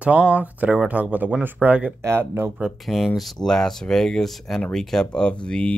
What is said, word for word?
talk. Today we're going to talk about the winners bracket at No Prep Kings Las Vegas and a recap of the